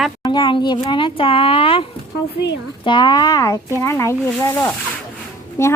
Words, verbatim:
บางอย่างหยิบเลยนะจ๊ะทอฟฟี่เหรอจ้าเป็นอันไหนหยิบเลยลูก